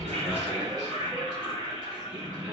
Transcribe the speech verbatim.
(no speech)